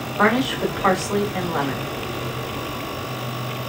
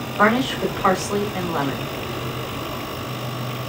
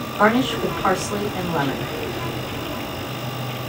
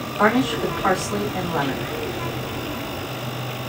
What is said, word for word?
Garnish with parsley and lemon.